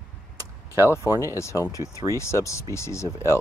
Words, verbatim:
California is home to three subspecies of elk.